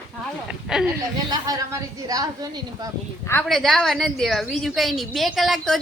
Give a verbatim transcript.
આપણે જવા નથી દેવા, બીજું કઈ નહીં. બે કલાક તો